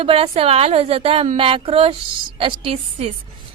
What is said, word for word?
बड़ा सवाल हो जाता है मैक्रोस्टिसिस